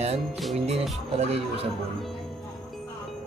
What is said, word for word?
Yan, so hindi na siya talaga usable.